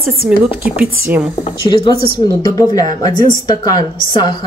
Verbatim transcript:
двадцать минут кипятим. Через двадцать минут добавляем один стакан сахара.